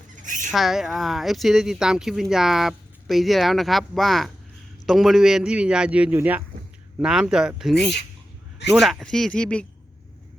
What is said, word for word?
ถ้าเอฟซีได้ติดตามคลิปวิญญาปีที่แล้วนะครับว่าตรงบริเวณที่วิญญายืนอยู่เนี้ยน้ำจะถึงนู่นแหละที่ที่มี